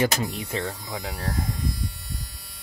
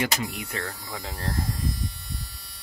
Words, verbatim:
Get some ether and put in your